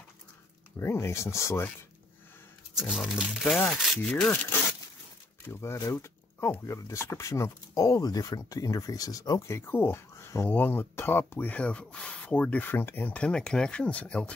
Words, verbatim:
Very nice and slick. And on the back here, peel that out. Oh, we got a description of all the different interfaces. Okay, cool. Along the top, we have four different antenna connections, L T